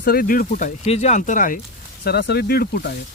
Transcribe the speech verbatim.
सरासरी दीड फूट आहे. हे जे अंतर आहे सरासरी दीड फूट आहे.